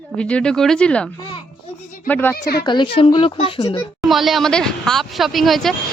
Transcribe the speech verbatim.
ভিডিওটা করেছিলাম, বাট বাচ্চাদের কালেকশনগুলো খুব সুন্দর। মলে আমাদের হাফ শপিং হয়েছে।